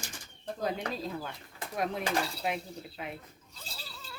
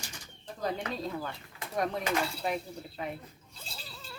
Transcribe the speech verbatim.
ก็ตัวนี้นี่ฮะวะตัวเมื่อนี้ว่าสิไปคือบ่ได้ไป